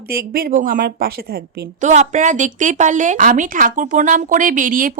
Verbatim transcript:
দেখবেন এবং আমার পাশে থাকবেন। তো আপনারা দেখতেই পারলেন আমি ঠাকুর প্রণাম করে বেরিয়ে